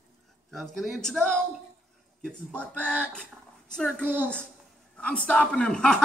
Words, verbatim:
John's gonna get to know. Gets his butt back. Circles. I'm stopping him.